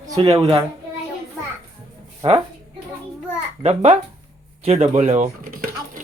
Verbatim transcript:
શું લેવું તારે? હા, ડબ્બા? કયો ડબ્બો લેવો?